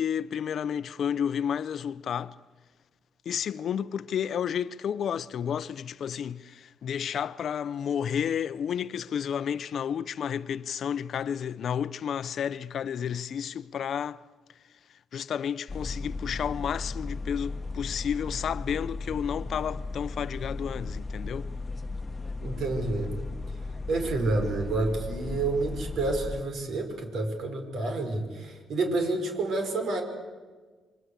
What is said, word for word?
primeiramente, foi onde eu vi mais resultado. E segundo, porque é o jeito que eu gosto. Eu gosto de, tipo assim, deixar para morrer única e exclusivamente na última repetição de cada na última série de cada exercício, para justamente conseguir puxar o máximo de peso possível, sabendo que eu não estava tão fadigado antes, entendeu? Entendi. Enfim, meu amigo, aqui eu me despeço de você, porque tá ficando tarde, e depois a gente conversa mais.